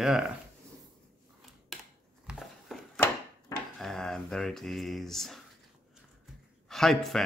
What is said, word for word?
Yeah. And there it is. Hype fan.